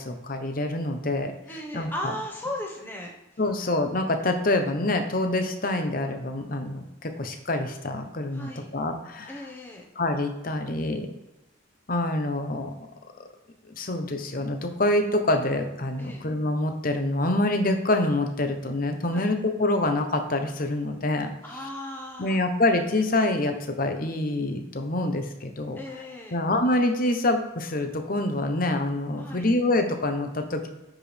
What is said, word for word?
を借りれるので、ええ、なんかああ、そうですね。そうそう、なんか例えばね、遠出したいんであれば、あの、結構しっかりした車はい。とかええええ。借りたり、あの、そうですよ、あの、都会とかで、あの、ええ。車持ってるの、あんまりでっかいの持ってるとね、止めはい。るところがなかったりするので、ね、やああ。っぱり小さいやつがいいと思うんですけええど、いや、ええ。あんまり小さくすると今度はね、あの、フはい。リーウェイとか乗った時